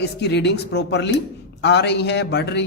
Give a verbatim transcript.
इसकी readings properly आ रही हैं, बढ़ रही